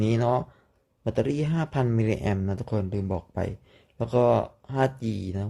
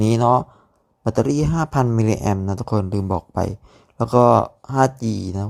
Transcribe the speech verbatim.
นี้เนาะแบตเตอรี่ ห้าพัน มิลลิแอมป์นะทุกคนลืมบอกไปแล้วก็ ห้าจี นะ